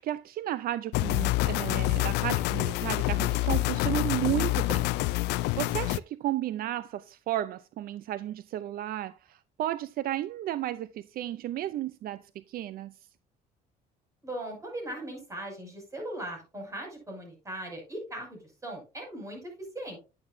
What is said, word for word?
Porque aqui na rádio comu eh, a rádio comunitária, que a Rádio Som funciona muito bem. Você acha que combinar essas formas com mensagem de celular pode ser ainda mais eficiente, mesmo em cidades pequenas? Bom, combinar mensagens de celular com rádio comunitária e carro de som é muito eficiente.